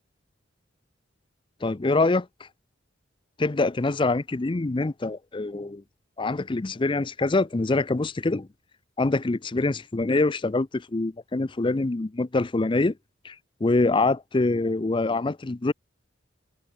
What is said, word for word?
طيب ايه رأيك تبدأ تنزل على لينكد ان ان انت آه، عندك الاكسبيرينس كذا، تنزلها كبوست كده. عندك الاكسبيرينس الفلانية واشتغلت في المكان الفلاني المدة الفلانية، وقعدت آه، وعملت البروجكت